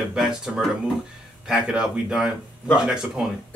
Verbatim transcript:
Bench to Murder Mook. Pack it up. We done. Who's right. your next opponent?